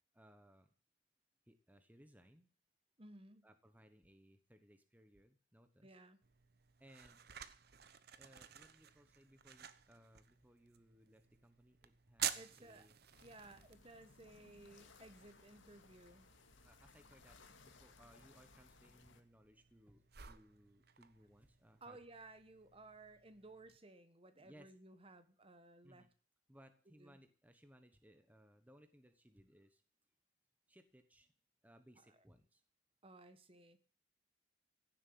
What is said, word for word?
uh, he, uh, she resigned, Mm-hmm. uh, providing a thirty days period notice. Yeah. And uh, what do you call say before you uh, before you left the company? It has It's a a yeah, it has a exit interview. uh, aside for that, before uh, you are transferring your knowledge to to to new ones. Uh, Oh have yeah, you are endorsing whatever yes. you have uh, Mhm. left But to he do. managed. Uh, she managed. Uh, uh, the only thing that she did is she teach uh, basic ones. Oh, I see.